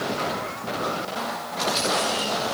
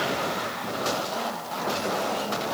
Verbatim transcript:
(no speech)